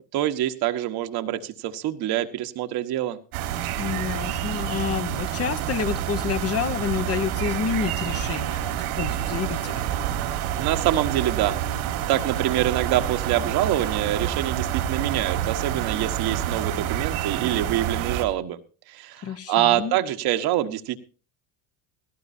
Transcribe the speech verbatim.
то здесь также можно обратиться в суд для пересмотра дела. Ясно. А часто ли вот после обжалования удается изменить решение в пользу заявителя? На самом деле, да. Так, например, иногда после обжалования решения действительно меняют, особенно если есть новые документы или выявлены жалобы. Хорошо. А также часть жалоб действительно